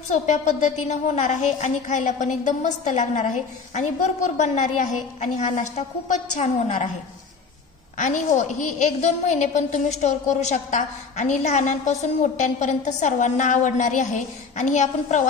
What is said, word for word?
सोप्या पद्धतीने होणार आहे आणि खायला पण एकदम मस्त लागणार आहे आणि भरपूर बनणारी आहे आणि हा नाश्ता खूपच छान होणार आहे। आणि हो, ही एक दोन महिने पण तुम्ही स्टोर करू शकता आणि लहानांपासून मोठ्यांपर्यंत सर्वांना आवडणारी आहे। आणि ही आपण प्रवास